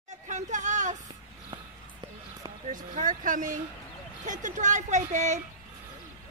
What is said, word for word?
Come to us. There's a car coming. Hit the driveway, babe.